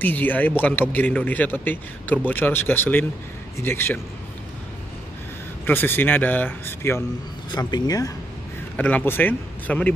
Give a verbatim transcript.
T G I, bukan Top Gear Indonesia, tapi turbocharged gasoline injection. Terus di sini ada spion sampingnya, ada lampu sein, sama di